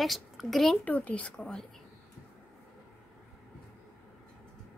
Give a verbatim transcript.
Next green two తీసుకోవాలి.